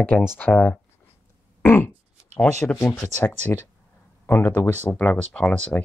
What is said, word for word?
against her. I should have been protected under the whistleblower's policy.